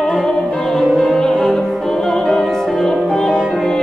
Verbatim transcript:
(no speech)